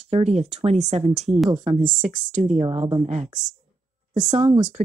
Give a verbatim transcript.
thirtieth, twenty seventeen, from his sixth studio album X. The song was produced